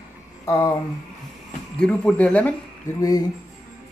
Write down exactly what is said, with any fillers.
um, did we put the lemon? Did we?